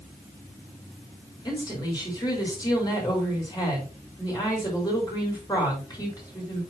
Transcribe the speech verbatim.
Instantly she threw the steel net over his head, and the eyes of a little green frog peeped through the